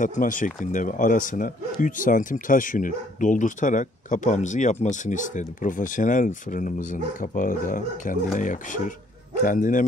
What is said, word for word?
Katman şeklinde ve arasına üç santim taş yünü doldurtarak kapağımızı yapmasını istedim. Profesyonel fırınımızın kapağı da kendine yakışır. Kendine